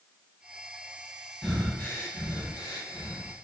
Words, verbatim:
(no speech)